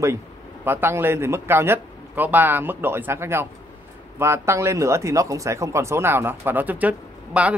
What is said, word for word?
bình và tăng lên thì mức cao nhất có ba mức độ ánh sáng khác nhau, và tăng lên nữa thì nó cũng sẽ không còn số nào nữa và nó chớp chớp báo cho